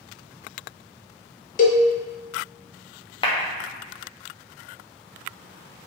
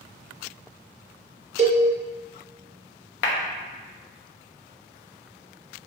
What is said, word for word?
(no speech)